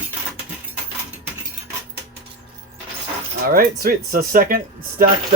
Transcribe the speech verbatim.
All right, sweet. So second stack done.